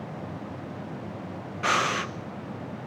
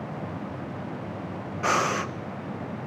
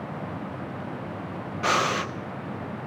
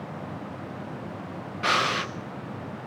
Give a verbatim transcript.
(no speech)